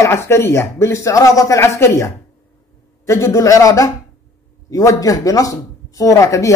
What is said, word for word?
العسكرية بالاستعراضات العسكرية تجد العرابة يوجه بنصب صورة كبيرة